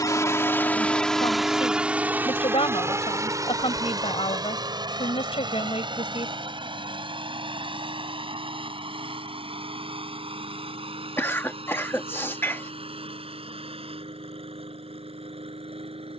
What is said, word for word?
At some three, Mister Darnay returned, accompanied by Oliver, whom Mister Grimwig received